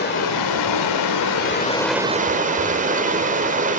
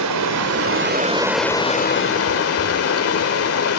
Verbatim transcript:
(no speech)